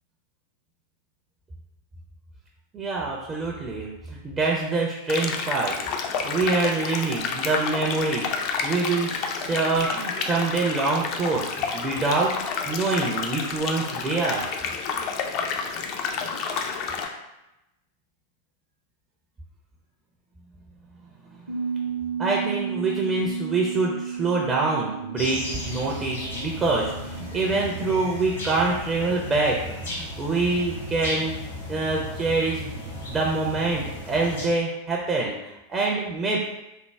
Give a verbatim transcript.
Yeah, absolutely. That's the strange part. We are living the memory we will uh, someday long for without knowing which ones they are. I think which means we should slow down, breathe, notice because even though we can't travel back, we can uh, cherish the moment as they happen and maybe